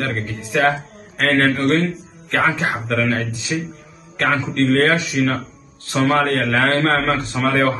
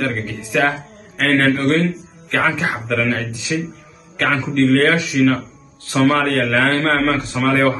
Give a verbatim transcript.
argagixisa aynan ogeyn gacan ka xaq daran ay dishay gacan ku dhiiglayaashiina Soomaaliya laama amaanka Soomaaliya